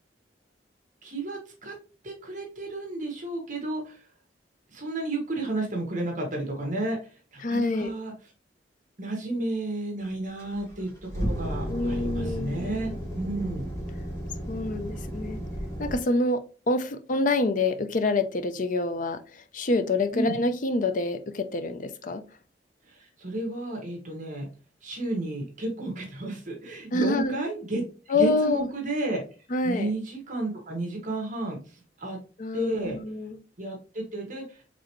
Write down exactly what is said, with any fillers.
気は使ってくれてるんでしょうけど、そんなにゆっくり話してもくれなかったりとかね、なかなはい。か馴染めないなっていうところがあうりますん。ね。うん。そうなんですね。なんかそのオフオンラインで受けられてる授業は、週どれくらいうん。の頻度で受けてるんですか？それは、えっとね、週に結構受けてます。よんかい、げ月おお、木ではい。にじかんとかにじかんはんあっあて、あ。やってて、で